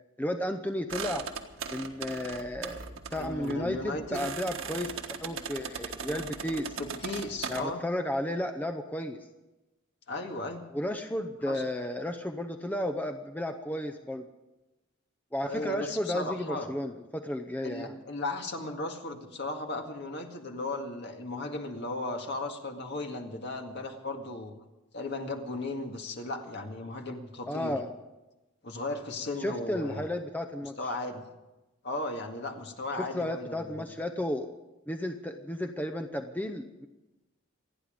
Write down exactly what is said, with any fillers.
الواد انتوني طلع من بتاع من اليونايتد بقى بيلعب كويس قوي في ريال بيتيس بيتيس يعني اه بتفرج عليه، لا لعبه كويس. ايوه ايوه وراشفورد حصل. آه، راشفورد برضه طلع وبقى بيلعب كويس برضه. وعلى فكره ايوه بس راشفورد عايز يجي بصراحه برشلونه الفتره الجايه يعني. ال- اللي احسن من راشفورد بصراحه بقى في اليونايتد اللي هو ال- المهاجم اللي هو شعر اصفر ده، هويلاند ده امبارح برضو تقريبا جاب جونين، بس لا يعني مهاجم خطير اه وصغير في السن شفت الهايلايت بتاعت ومستوى الماتش؟ عالي. اه يعني لا مستواه شفت عالي الهايلايت قوي بتاعت الماتش؟ لقيته نزل ت... نزل تقريبا تبديل